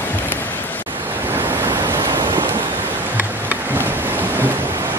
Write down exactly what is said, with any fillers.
(no speech)